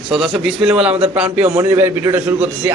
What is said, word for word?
So দর্শক বিসমিল্লাহ বলে আমাদের প্রাণপ্রিয় মনির ভাইয়ের ভিডিওটা শুরু করতেছি।